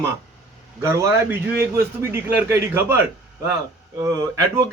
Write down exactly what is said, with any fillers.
ઘરવાળા બીજું એક વસ્તુ બી ડિક્લેર કરી ખબર એડવોકેટ